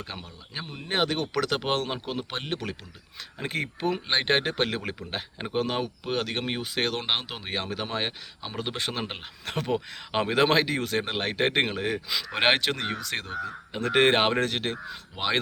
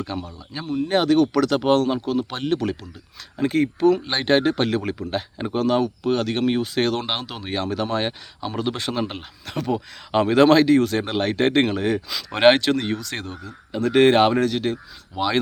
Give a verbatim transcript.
എടുക്കാൻ പാടില്ല. ഞാൻ മുന്നേ അധികം ഉപ്പെടുത്തപ്പോൾ എനിക്കൊന്ന് പല്ല് പുളിപ്പുണ്ട്. എനിക്ക് ഇപ്പം ലൈറ്റായിട്ട് പല്ല് പുളിപ്പുണ്ടേ. എനിക്കൊന്ന് ആ ഉപ്പ് അധികം യൂസ് ചെയ്തുകൊണ്ടാണെന്ന് തോന്നുന്നു. ഈ അമിതമായ അമൃത് വിഷമുണ്ടല്ലോ, അപ്പോൾ അമിതമായിട്ട് യൂസ് ചെയ്യേണ്ട, ലൈറ്റായിട്ട് നിങ്ങൾ ഒരാഴ്ച ഒന്ന് യൂസ് ചെയ്ത് നോക്ക്. എന്നിട്ട് രാവിലെ കഴിച്ചിട്ട് വായു